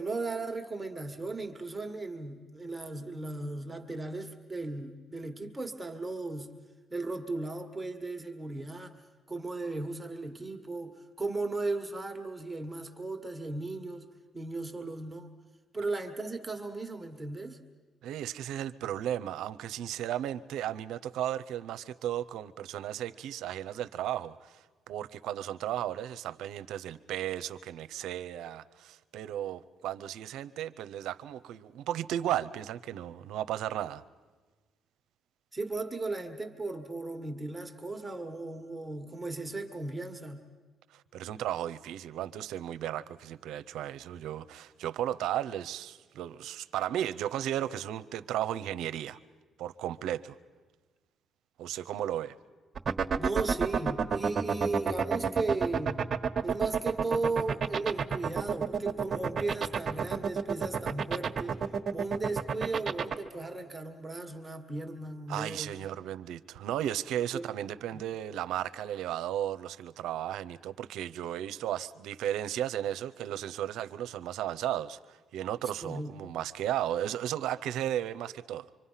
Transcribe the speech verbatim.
Uno da la recomendación, incluso en, en- en las, en las laterales del, del equipo están los, el rotulado pues de seguridad, cómo debes usar el equipo, cómo no debes usarlo, si hay mascotas, si hay niños, niños solos no. Pero la gente hace caso omiso, ¿me entendés? Eh, Es que ese es el problema, aunque sinceramente a mí me ha tocado ver que es más que todo con personas X ajenas del trabajo, porque cuando son trabajadores están pendientes del peso, que no exceda, pero cuando sí es gente, pues les da como que un poquito igual, piensan que no, no va a pasar nada. Sí, por eso te digo, la gente por, por omitir las cosas o, o, o como es eso de confianza. Pero es un trabajo difícil, ¿no? Antes usted es muy berraco que siempre ha hecho a eso. Yo, yo por lo tal, es, los- para mí, yo considero que es un te- trabajo de ingeniería, por completo. ¿Usted cómo lo ve? No, sí, y, y digamos que es más que todo el, el cuidado, porque como empiezas tan grandes, empiezas tan fuertes, un descuido, luego te puedes arrancar un brazo, una pierna, un Ay, dedo. señor bendito. No, y es que eso también depende de la marca, el elevador, los que lo trabajen y todo, porque yo he visto bas- diferencias en eso, que los sensores algunos son más avanzados y en otros son como Sí. más quedados. ¿Eso, eso a qué se debe más que todo?